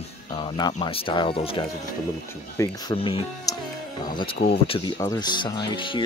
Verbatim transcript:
Uh, not my style. Those guys are just a little too big for me. Uh, let's go over to the other side here.